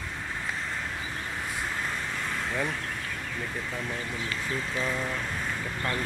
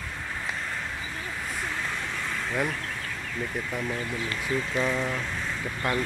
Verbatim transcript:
Dan ini kita mau menuju ke depan